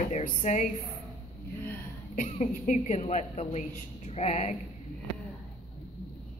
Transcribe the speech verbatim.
They're safe. You can let the leash drag.